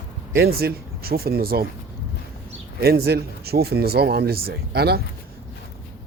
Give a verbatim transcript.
انزل شوف النظام، انزل شوف النظام عامل ازاي. انا